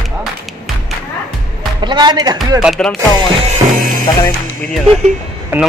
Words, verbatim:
Ha? Ha? Patlanganin ka. Padram sa ako. Saka na yung video na. Anong